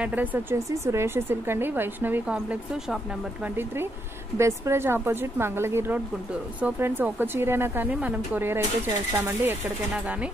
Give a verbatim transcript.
Address వచ్చేసి Suresh silk అండి, Vaishnavi complex, shop number twenty three, best praise opposite Mangalagiri road, Guntur. So friends, ఒక చీరైనా కానీ మనం కొరియర్ అయితే చేస్తామండి ఎక్కడికైనా కానీ.